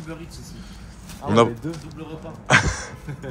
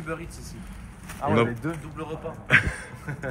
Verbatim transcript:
Uber Eats aussi. Ah, on a deux doubles repas.